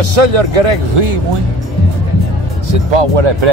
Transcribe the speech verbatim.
Le seul regret que j'ai, moi, c'est de pas avoir la presse.